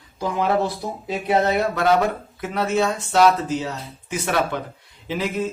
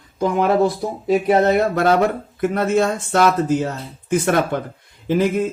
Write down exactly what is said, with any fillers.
तो हमारा दोस्तों एक क्या आ जाएगा, बराबर कितना दिया है, सात दिया है तीसरा पद, यानी कि